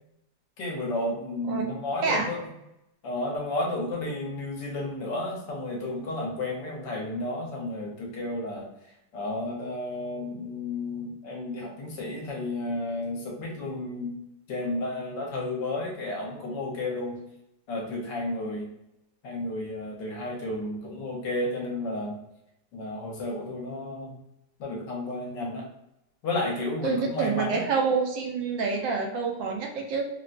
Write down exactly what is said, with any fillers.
cái vừa rồi Ừ. năm ngoái Thế tôi à? có ờ, năm ngoái tôi cũng có đi New Zealand nữa, xong rồi tôi cũng có làm quen với ông thầy bên đó, xong rồi tôi kêu là ờ, ờ, em đi học tiến sĩ, thầy uh, submit luôn cho em lá, lá thư với, cái ổng cũng ok luôn. Ờ, được hai người hai người ờ, từ hai trường cũng ok, cho nên là là hồ sơ của tôi nó nó được thông qua nhanh á. Với lại kiểu mình Tôi cứ cũng may tưởng là mắn cái á. khâu xin đấy là khâu khó nhất đấy chứ.